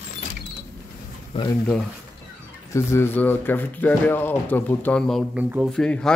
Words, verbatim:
And uh, this is a cafeteria of the Bhutan Mountain Coffee. Hi.